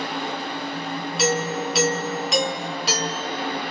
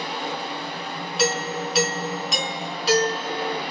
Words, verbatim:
(no speech)